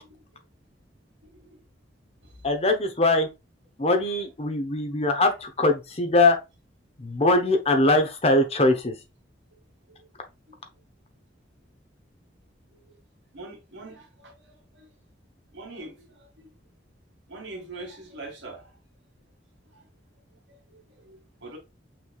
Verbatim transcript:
And that is why money we, we, we have to consider money and lifestyle choices. Money, money, money, money influences lifestyle. Although,